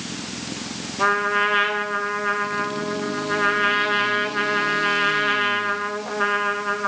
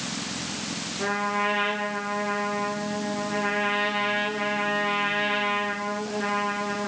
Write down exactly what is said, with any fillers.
(no speech)